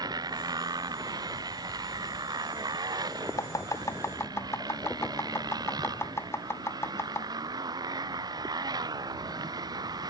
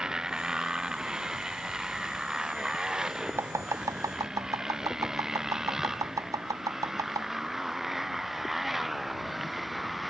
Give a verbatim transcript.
(no speech)